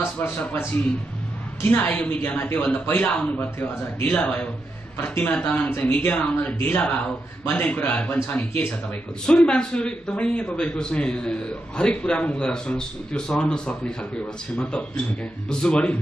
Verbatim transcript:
दस वर्षपछि किन आयो मिडियामा त्योभन्दा पहिला आउनु पर्थ्यो, अझ ढिला भयो, प्रतिमा तामाङ चाहिँ मिडियामा आउन ढिला भयो भन्ने कुराहरू पनि छ नि, के छ तपाईँको? सुनि मान्छेहरू एकदमै तपाईँको चाहिँ हरेक कुरामा उनीहरूसँग त्यो सहन सक्ने खालको एउटा क्षमता हुन्छ क्या, बुझ्नुभयो नि।